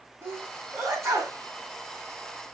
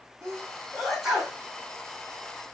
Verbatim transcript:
(no speech)